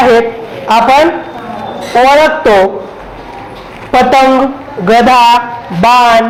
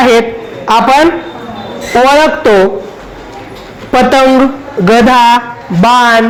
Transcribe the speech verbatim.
आहेत आपण ओळखतो. पतंग, गधा, बाण,